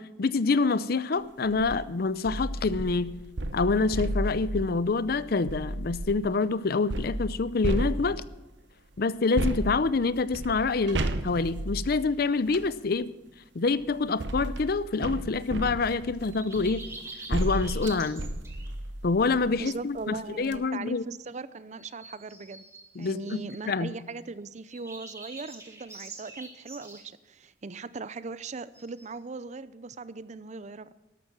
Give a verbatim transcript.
بتدّي له نصيحة، أنا بانصحك إن أو أنا شايفة رأيي في الموضوع ده كذا، بس أنت برضه في الأول وفي الآخر شوف اللي يناسبك، بس لازم تتعوّد إن أنت تسمع رأي اللي حواليك، مش لازم تعمل بيه بس إيه، زي بتاخد أفكار كده وفي الأول وفي الآخر بقى رأيك أنت هتاخده إيه، هتبقى مسؤول عنه. فهو لمّا بيحس بالضبط والله، بالمسؤولية يعني التعليم في برضه الصغر كان نقش على الحجر بجد، بالضبط يعني مهما أي فعلًا. حاجة تغرسيه فيه وهو صغير هتفضل معاه، سواء كانت حلوة أو وحشة، يعني حتى لو حاجة وحشة فضلت معاه وهو صغير بيبقى صعب جدًا إن هو يغيّرها.